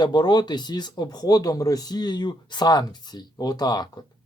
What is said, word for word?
боротись із обходом Росією санкцій. Отак от.